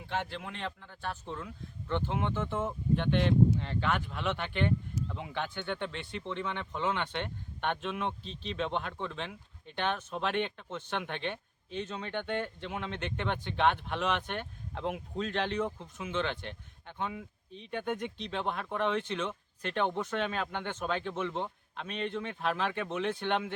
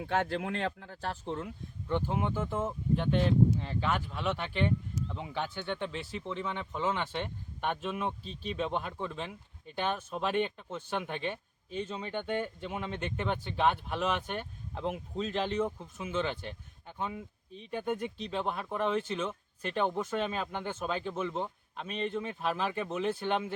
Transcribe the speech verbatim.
লঙ্কা যেমনই আপনারা চাষ করুন, প্রথমত তো যাতে গাছ ভালো থাকে এবং গাছে যাতে বেশি পরিমাণে ফলন আসে তার জন্য কি কি ব্যবহার করবেন এটা সবারই একটা কোশ্চেন থাকে। এই জমিটাতে যেমন আমি দেখতে পাচ্ছি গাছ ভালো আছে এবং ফুল জালিও খুব সুন্দর আছে। এখন এইটাতে যে কি ব্যবহার করা হয়েছিল সেটা অবশ্যই আমি আপনাদের সবাইকে বলবো। আমি এই জমির ফার্মারকে বলেছিলাম যে